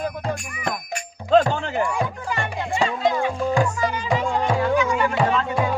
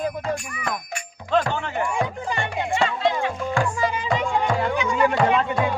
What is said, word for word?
কোথাও কিন্তু না ওই কোন কে